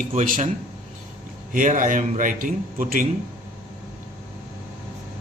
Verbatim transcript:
equation. Here I am writing, putting